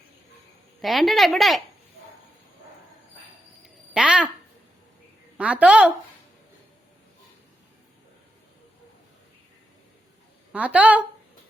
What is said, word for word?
വേണ്ടടാ ഇവിടെ. ടാ മാത്തോ, മാത്തോ